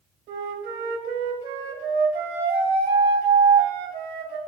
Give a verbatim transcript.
(no speech)